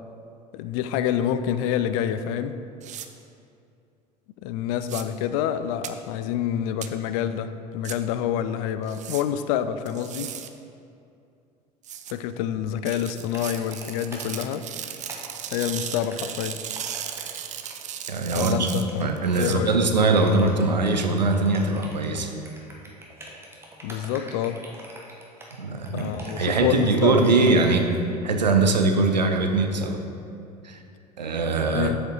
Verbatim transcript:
دي الحاجة اللي ممكن هي اللي جاية، فاهم؟ الناس بعد كده لا احنا عايزين نبقى في المجال ده، المجال ده هو اللي هيبقى هو المستقبل، فاهم قصدي؟ فكرة الذكاء الاصطناعي والحاجات دي كلها هي المستقبل حرفيا. يعني اه الذكاء الاصطناعي لو دمرته مع اي شغلانه تانية هتبقى كويسه. بالظبط اه. هي حته الديكور دي، يعني حته الهندسه ديكور دي عجبتني بسبب آه